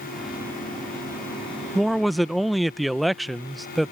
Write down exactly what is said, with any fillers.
Nor was it only at the elections that